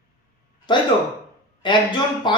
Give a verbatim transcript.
তাই তো? একজন